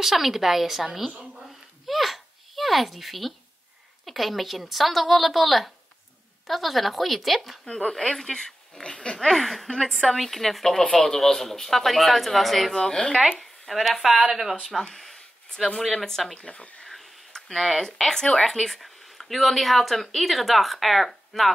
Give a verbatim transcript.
Is Sammy erbij, hè, Sammy? Ja, ja, liefie. Dan kan je met je in het zand rollen bollen. Dat was wel een goede tip. Ik moet ook eventjes met Sammy knuffelen. Papa foto was wel op zand. Papa die foto was even op. Ja? Kijk, en we daar vader de wasman. Terwijl moeder met Sammy knuffelt. Nee, is echt heel erg lief. Luan die haalt hem iedere dag er, nou,